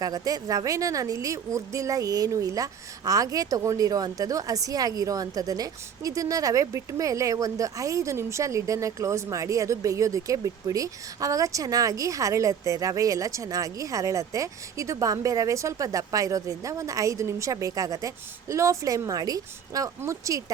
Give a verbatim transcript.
ಹಾಕಬೇಕಾಗತ್ತೆ. ರವೆನ ನಾನಿಲ್ಲಿ ಹುರಿದಿಲ್ಲ, ಏನೂ ಇಲ್ಲ, ಹಾಗೇ ತೊಗೊಂಡಿರೋ ಅಂಥದ್ದು, ಹಸಿಯಾಗಿರೋ ಅಂಥದ್ದನ್ನೇ. ಇದನ್ನು ರವೆ ಬಿಟ್ಟ ಮೇಲೆ ಒಂದು ಐದು ನಿಮಿಷ ಲಿಡ್ಡನ್ನು ಕ್ಲೋಸ್ ಮಾಡಿ ಅದು ಬೇಯೋದಕ್ಕೆ ಬಿಟ್ಬಿಡಿ. ಆವಾಗ ಚೆನ್ನಾಗಿ ಹರಳುತ್ತೆ, ರವೆ ಎಲ್ಲ ಚೆನ್ನಾಗಿ ಹರಳುತ್ತೆ. ಇದು ಬಾಂಬೆ ರವೆ ಸ್ವಲ್ಪ ದಪ್ಪ ಇರೋದ್ರಿಂದ ಒಂದು ಐದು ನಿಮಿಷ ಬೇಕಾಗತ್ತೆ. ಲೋ ಫ್ಲೇಮ್ ಮಾಡಿ ಮುಚ್ಚಿಟ್ಟ